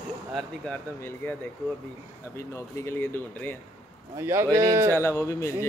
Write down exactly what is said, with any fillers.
आरती car तो मिल गया, देखो अभी अभी नौकरी के लिए ढूंढ रहे हैं यार, इंशाल्लाह वो भी मिल जाएगी।